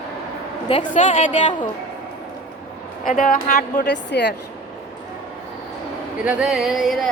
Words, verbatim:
দেখছো এ দেয়া হোক এ দেওয়া হার্ড বোর্ডের চেয়ার এটা